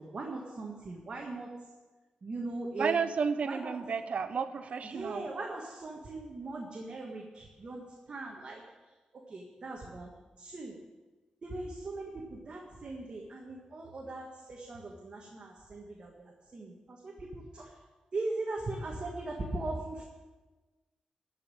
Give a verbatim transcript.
Why not something? Why not, you know, Why not a something why not even better, more yeah, professional? why not something more generic? You understand? Like, okay, that's one. Two, there were so many people that same day and in all other sessions of the National Assembly that we had seen. Because when people talk, this is the same assembly that people often